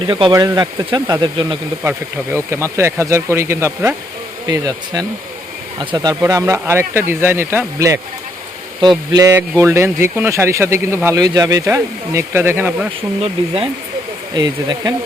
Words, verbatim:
এটা কভারেজ রাখতে চান তাদের জন্য কিন্তু পারফেক্ট হবে। ওকে, মাত্র এক হাজার করেই কিন্তু আপনারা পেয়ে যাচ্ছেন। আচ্ছা, তারপরে আমরা আরেকটা ডিজাইন, এটা ব্ল্যাক, তো ব্ল্যাক গোল্ডেন যে কোনো শাড়ির সাথে কিন্তু ভালোই যাবে। এটা নেকটা দেখেন আপনারা, সুন্দর ডিজাইন, এই যে দেখেন